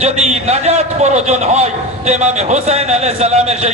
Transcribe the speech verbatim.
যদি নাজাত প্রয়োজন হয় ইমাম হুসাইন আলাইহিস সালামের